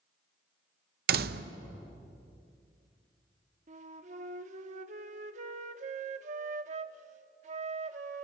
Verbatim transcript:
(no speech)